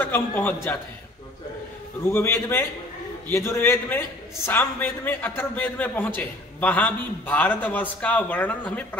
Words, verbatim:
तक हम पहुंच जाते हैं। ऋग्वेद में, यजुर्वेद में, सामवेद में, अथर्ववेद में पहुंचे, वहां भी भारतवर्ष का वर्णन हमें